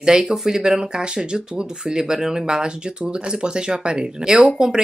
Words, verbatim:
E daí que eu fui liberando caixa de tudo, fui liberando embalagem de tudo. Mas o importante é o aparelho, né? Eu comprei